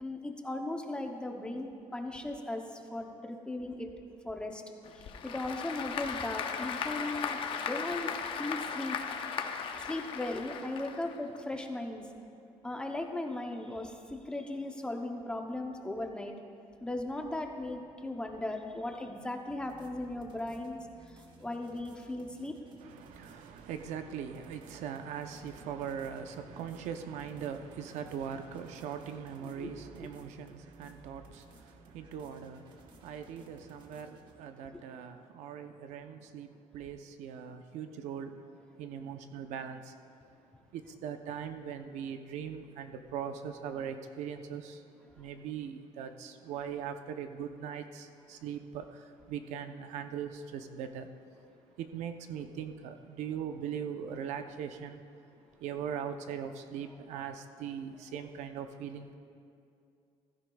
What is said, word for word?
Mm, It's almost like the brain punishes us for repeating it for rest. It also noticed that even when I feel sleep, sleep well, I wake up with fresh minds. Uh, I like my mind was secretly solving problems overnight. Does not that make you wonder what exactly happens in your brains while we feel sleep? Exactly. It's uh, as if our uh, subconscious mind uh, is at work, uh, sorting memories, emotions, and thoughts into order. I read uh, somewhere uh, that uh, our R E M sleep plays a huge role in emotional balance. It's the time when we dream and process our experiences. Maybe that's why, after a good night's sleep, uh, we can handle stress better. It makes me think, uh, do you believe relaxation ever outside of sleep has the same kind of feeling?